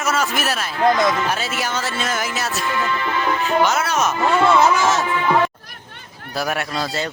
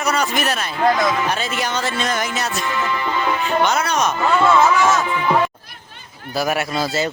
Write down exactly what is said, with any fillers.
কোনো অসুবিধা নাই। আর এদিকে আমাদের নেমে ভাই না আছে, ভালো না দাদার এখনো যাই